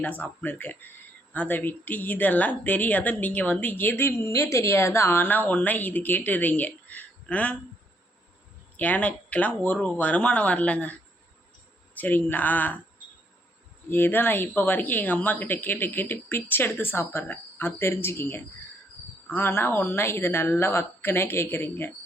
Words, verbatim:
நான் சாப்பிட்ருக்கேன். அதை விட்டு இதெல்லாம் தெரியாத நீங்கள் வந்து எதுவுமே தெரியாது. ஆனால் ஒன்றா இது கேட்டுறீங்க. எனக்கெல்லாம் ஒரு வருமானம் வரலைங்க, சரிங்களா? ஏதோ நான் இப்போ வரைக்கும் எங்கள் அம்மா கிட்டே கேட்டு கேட்டு பிச்சை எடுத்து சாப்பிட்றேன், அது தெரிஞ்சுக்கிங்க. ஆனால் ஒன்றா இதை நல்லா வக்கனே கேட்குறீங்க.